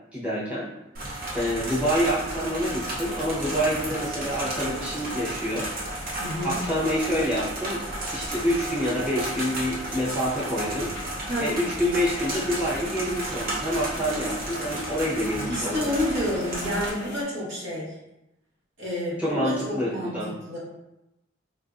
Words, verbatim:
giderken. Ee, Dubai aktarmaya gittim ama Dubai'de mesela arkadaşım yaşıyor. Aktarmayı şöyle yaptım, işte üç gün ya da beş gün bir mesafe koydum. Evet. E, üç gün beş günde Dubai'ye gelmiş oldum. Hem aktarma yaptım hem orayı da gelmiş oldum. İşte onu diyorum, yani bu da çok şey. Ee, çok mantıklı bu da. Mantıklı.